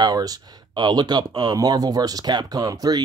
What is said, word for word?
hours. Uh, look up uh, Marvel versus Capcom three.